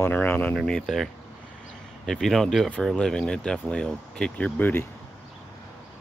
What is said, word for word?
around underneath there. If you don't do it for a living, it definitely will kick your booty.